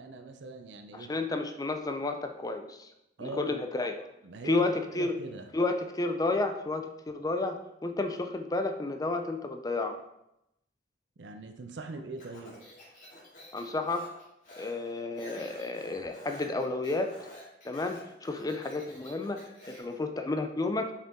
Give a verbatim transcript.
أنا مثلا يعني عشان إيه. انت مش منظم وقتك كويس. دي اه كل الحكاية. ما في هي وقت الفكرة في كتير في كده. وقت كتير ضايع في وقت كتير ضايع وانت مش واخد بالك ان ده وقت انت بتضيعه. يعني تنصحني بإيه طيب؟ انصحك آه، حدد اولويات. تمام، شوف ايه الحاجات المهمة اللي المفروض تعملها في يومك.